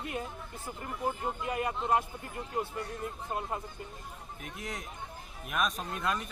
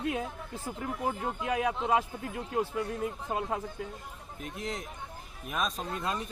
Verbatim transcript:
भी है कि सुप्रीम कोर्ट जो किया या तो राष्ट्रपति जो किया उस पर भी नहीं सवाल उठा सकते हैं। देखिए यहाँ संविधानिक